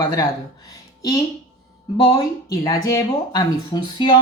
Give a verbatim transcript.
cuadrado y voy y la llevo a mi función